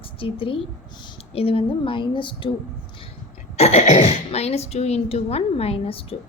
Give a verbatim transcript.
Sixty three, இது வந்து minus two minus two into one minus two.